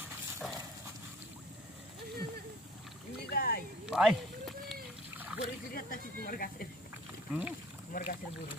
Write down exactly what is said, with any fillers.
ভাই বড়ি চুরি আত্তাছি তোমার গাছের হুম তোমার গাছের বড়ি